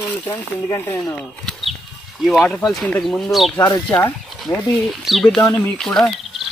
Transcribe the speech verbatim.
friends ఎందుకంటే నేను ఈ వాటర్ ఫాల్స్ ఇంతకు ముందు ఒకసారి వచ్చా, మేబీ చూపిద్దామని మీకు కూడా